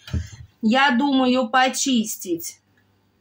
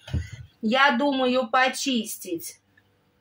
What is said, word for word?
Я думаю почистить